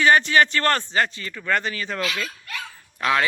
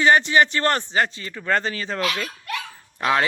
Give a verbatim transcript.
যাচ্ছি যাচ্ছি বস যাচ্ছি, একটু বেড়াতে নিয়ে যেতে হবে ওকে। আর